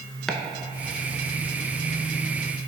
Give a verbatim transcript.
(no speech)